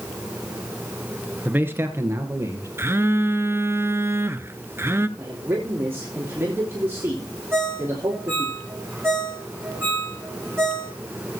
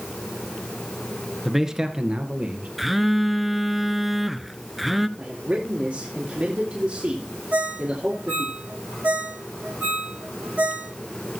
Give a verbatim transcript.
The base captain now believes. I have written this and committed it to the sea in the hope that the...